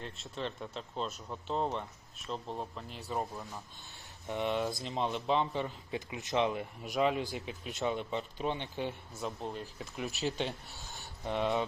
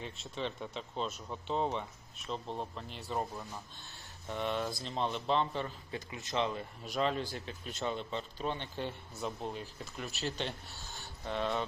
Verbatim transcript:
Як четверта також готова. Що було по ній зроблено? Знімали бампер, підключали жалюзі, підключали парктроники, забули їх підключити.